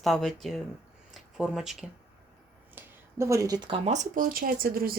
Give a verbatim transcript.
ставити формочки. Доволі рідка маса виходить, друзі.